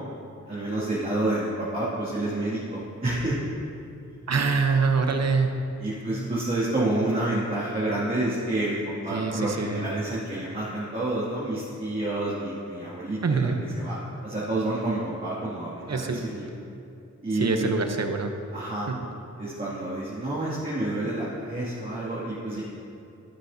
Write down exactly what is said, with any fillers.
Al menos del lado de mi papá, pues él es médico. Ah, órale. Y pues justo es como una ventaja grande, es que mi papá Sí, por sí, lo sí. general es el que le marcan todos, ¿no? Mis tíos, mi mi abuelita es la Ujú. que se va. O sea, todos van con mi papá como a Es pedirle el auxilio. sí, es el lugar Y seguro. ajá, es cuando dicen: "No, es que me duele la cabeza o algo", y pues sí.